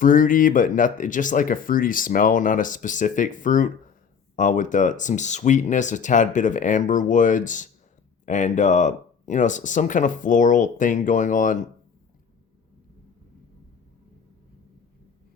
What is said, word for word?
fruity, but not just like a fruity smell, not a specific fruit, uh, with the, some sweetness, a tad bit of amber woods, and uh, you know, some kind of floral thing going on.